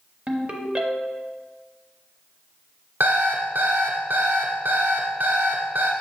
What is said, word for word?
(no speech)